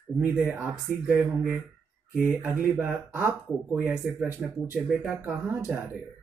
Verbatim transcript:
उम्मीद है आप सीख गए होंगे कि अगली बार आपको कोई ऐसे प्रश्न पूछे, बेटा कहाँ जा रहे हो,